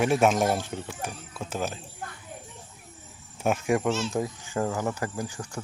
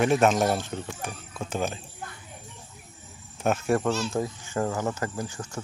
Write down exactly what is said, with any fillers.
হলে ধান লাগানো শুরু করতে করতে পারে। আজকে এ পর্যন্তই, সবাই ভালো থাকবেন, সুস্থ